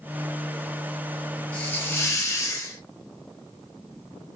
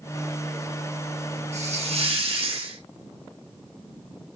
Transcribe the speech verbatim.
(no speech)